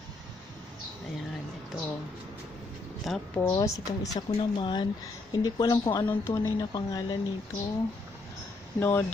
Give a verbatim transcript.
Ayan, ito. Tapos, itong isa ko naman, hindi ko alam kung anong tunay na pangalan nito. No,